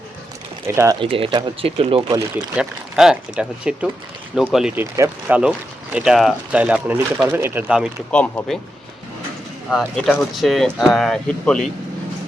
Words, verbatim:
এটা এই যে এটা হচ্ছে একটু লো কোয়ালিটির ক্যাপ, হ্যাঁ এটা হচ্ছে একটু লো কোয়ালিটির ক্যাপ কালো, এটা চাইলে আপনি নিতে পারবেন, এটার দাম একটু কম হবে। আর এটা হচ্ছে হিটপলি,